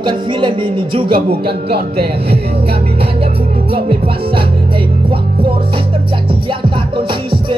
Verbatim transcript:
Bukan film ini juga bukan konten. Kami hanya butuh kebebasan. Eh, fuck for system janji yang tak konsisten.